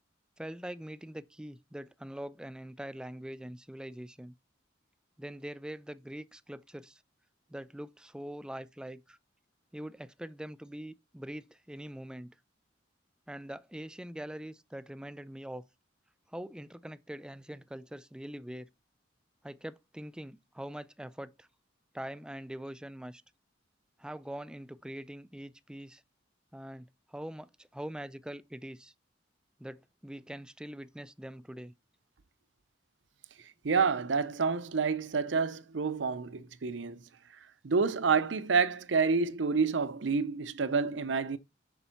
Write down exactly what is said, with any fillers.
felt like meeting the key that unlocked an entire language and civilization. Then there were the Greek sculptures that looked so lifelike. You would expect them to be breathe any moment. And the Asian galleries that reminded me of how interconnected ancient cultures really were. I kept thinking how much effort, time, and devotion must have gone into creating each piece and how much how magical it is that we can still witness them today. Yeah, that sounds like such a profound experience. Those artifacts carry stories of belief, struggle, imagination.